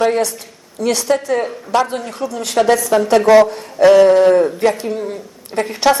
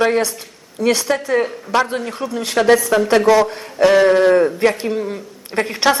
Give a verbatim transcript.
które jest niestety bardzo niechlubnym świadectwem tego, w jakim, w jakich czasach